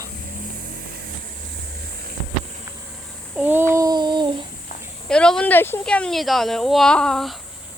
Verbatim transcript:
오, 여러분들 신기합니다. 네. 와,